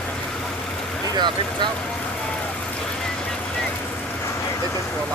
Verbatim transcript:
呢個冰州，呢個過嚟。